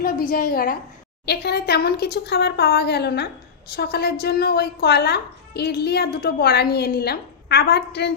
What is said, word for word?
বিজয়গাড়া। এখানে তেমন কিছু খাবার পাওয়া গেল না। সকালের জন্য ওই কলা, ইডলি আর দুটো বড়া নিয়ে নিলাম। আবার ট্রেন